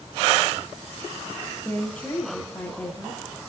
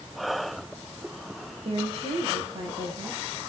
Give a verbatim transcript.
Very curious, I